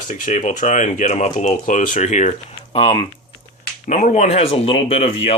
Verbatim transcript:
shape. I'll try and get them up a little closer here. Um, number one has a little bit of yellow